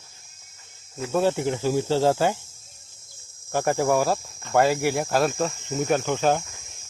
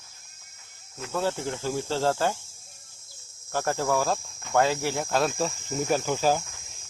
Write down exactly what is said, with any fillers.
हे बघा तिकडे सुमितला जात आहे काकाच्या वावरात. बाया गेल्या कारण तर सुमितला थोडसा